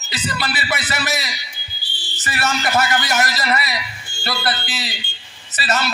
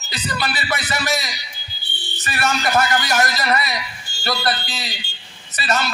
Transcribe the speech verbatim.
इस मंदिर परिसर में श्री राम कथा का भी आयोजन है, जो की श्री धाम